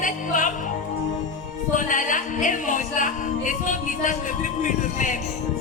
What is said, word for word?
Cette femme, son âge, elle mangera et son visage ne fut plus le même.